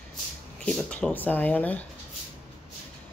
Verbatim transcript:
Keep a close eye on her.